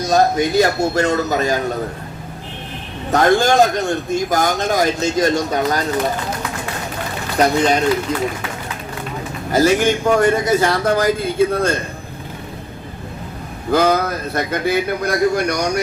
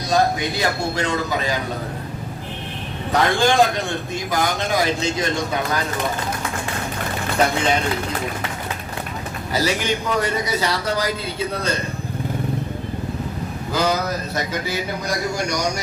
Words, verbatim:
വലിയ അപ്പൂപ്പനോടും പറയാനുള്ളത്, തള്ളുകളൊക്കെ നിർത്തി ഈ പാവങ്ങളുടെ വയറ്റിലേക്ക് വല്ലതും തള്ളാനുള്ള സംവിധാനം ഒരുക്കി കൊടുക്കും. അല്ലെങ്കിൽ ഇപ്പോൾ ഇവരൊക്കെ ശാന്തമായിട്ടിരിക്കുന്നത്, ഇപ്പോൾ സെക്രട്ടേറിയറ്റിന് മുമ്പിലൊക്കെ ഇപ്പോൾ നോൺ